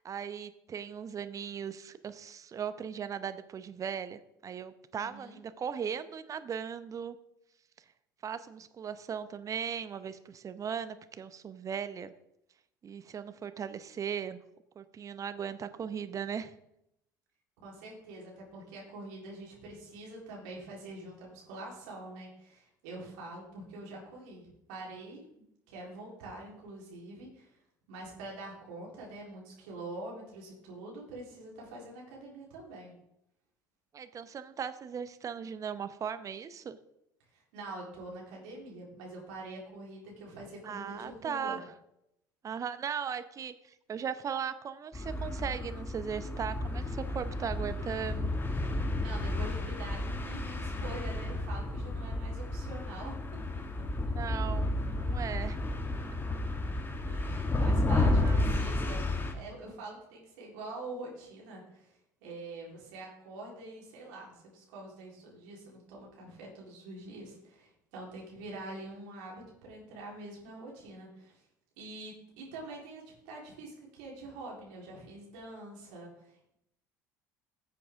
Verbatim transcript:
Aí tem uns aninhos, eu, s- eu aprendi a nadar depois de velha. Aí eu tava ainda Uhum. correndo e nadando. Faço musculação também, uma vez por semana, porque eu sou velha. E se eu não fortalecer, o corpinho não aguenta a corrida, né? Com certeza, até porque a corrida a gente precisa também fazer junto à musculação, né? Eu falo porque eu já corri. Parei, quero voltar, inclusive, mas para dar conta, né? Muitos quilômetros e tudo, precisa estar fazendo academia também. Ah, então você não tá se exercitando de nenhuma forma, é isso? Não, eu tô na academia, mas eu parei a corrida que eu fazia corrida de Ah, tá. rua. Aham. Não, é que eu já ia falar como é que você consegue não se exercitar, como é que seu corpo tá aguentando. Não, depois de uma idade não tem muita escolha, né? Eu falo que já não é mais opcional. Não, não é. Faz parte, precisa. É, eu falo que tem que ser igual rotina. É, você acorda e, sei lá, você não escova os dentes todo dia, você não toma café todos os dias. Então tem que virar ali um hábito para entrar mesmo na rotina. E, e também tem atividade física que é de hobby, né? Eu já fiz dança.